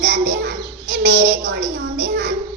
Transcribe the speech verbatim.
ਜਾਂਦੇ ਹਨ, ਇਹ ਮੇਰੇ ਕੋਲ ਹੀ ਆਉਂਦੇ ਹਨ।